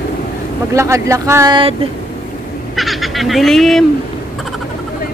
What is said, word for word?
maglakad-lakad. Ang dilim.